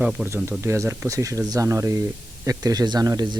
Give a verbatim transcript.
পর্যন্ত দুই হাজার পঁচিশের জানুয়ারি একত্রিশে জানুয়ারি যে